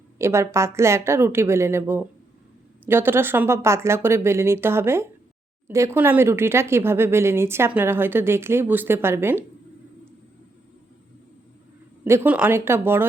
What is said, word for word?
এবার পাতলা একটা রুটি বেলে নেব। যতটা সম্ভব পাতলা করে বেলে নিতে হবে। দেখুন আমি রুটিটা কিভাবে বেলে নিচ্ছি, আপনারা হয়তো দেখলেই বুঝতে পারবেন। দেখুন অনেকটা বড়